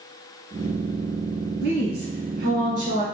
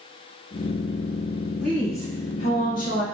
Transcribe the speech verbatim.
Please, how long shall I?